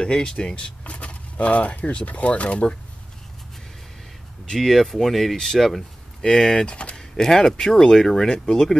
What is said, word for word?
Hastings. Uh, here's a part number, G F one eighty-seven, and it had a Purolator in it, but look at it.